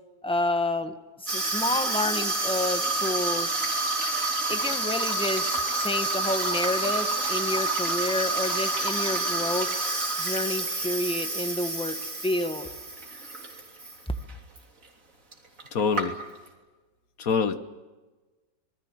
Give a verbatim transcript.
um, so small learning uh, tools, it can really just change the whole narrative in your career or just in your growth journey period in the work field. Totally. Totally.